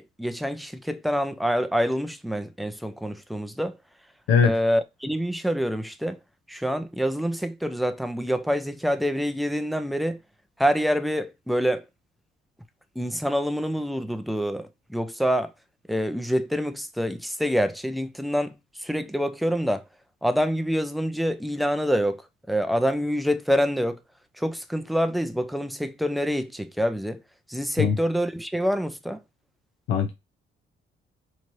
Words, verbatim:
geçenki şirketten an- ayrı- ayrılmıştım ben en son konuştuğumuzda. Ee, Evet. Yeni bir iş arıyorum işte. Şu an yazılım sektörü zaten bu yapay zeka devreye girdiğinden beri her yer bir böyle insan alımını mı durdurdu yoksa e, ücretleri mi kıstı? İkisi de gerçi. LinkedIn'dan sürekli bakıyorum da adam gibi yazılımcı ilanı da yok. E, adam gibi ücret veren de yok. Çok sıkıntılardayız. Bakalım sektör nereye gidecek ya bize. Sizin sektörde öyle bir şey var mı usta?